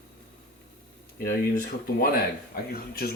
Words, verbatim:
You know, you can just cook the one egg. I can cook just